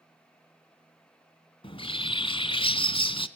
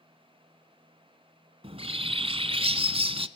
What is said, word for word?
(no speech)